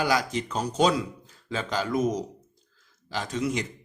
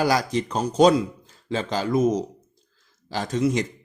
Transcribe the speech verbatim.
ละจิตของคนแล้วก็รู้ถึงเหตุ